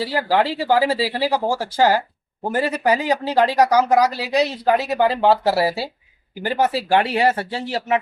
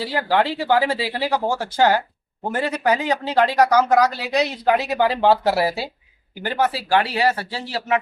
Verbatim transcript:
जरिए गाड़ी के बारे में देखने का बहुत अच्छा है। वो मेरे से पहले ही अपनी गाड़ी का काम करा के ले गए। इस गाड़ी के बारे में बात कर रहे थे कि मेरे पास एक गाड़ी है सज्जन जी, अपना